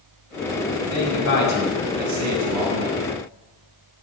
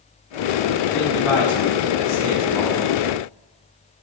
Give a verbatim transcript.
Nel preparato, nel senso,